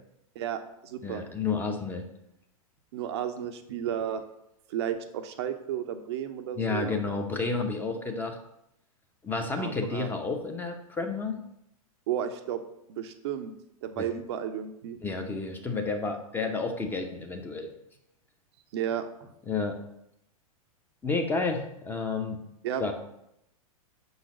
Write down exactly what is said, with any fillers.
Ja, super. Ja, nur Arsenal. Nur Arsenal-Spieler, vielleicht auch Schalke oder Bremen oder Ja, so. genau. Bremen habe ich auch gedacht. War Sami Ja, Khedira oder, auch in der Premier? oh, ich glaube, bestimmt. Der war ja überall irgendwie. Ja, okay, stimmt, weil der war, der hätte auch gegelten, eventuell. Ja, Ja. Nee, geil. Ähm, ja, ja,